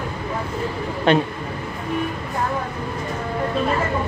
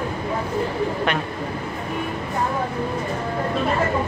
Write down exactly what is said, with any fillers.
Anh